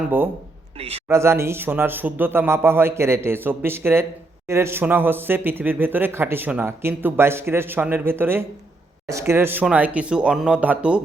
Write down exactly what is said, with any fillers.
আমরা জানি সোনার শুদ্ধতা মাপা হয় ক্যারেটে। চব্বিশ ক্যারেট ক্যারেট সোনা হচ্ছে পৃথিবীর ভেতরে খাঁটি সোনা, কিন্তু বাইশ ক্যারেট স্বর্ণের ভেতরে বাইশ ক্যারেট সোনায় কিছু অন্য ধাতু